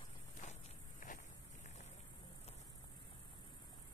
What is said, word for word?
(no speech)